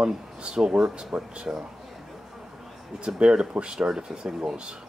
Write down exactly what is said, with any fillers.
One still works, but uh, it's a bear to push start if the thing goes.